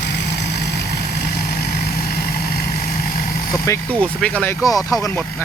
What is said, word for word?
สเปคตู้สเปคอะไรก็เท่ากันหมดนะ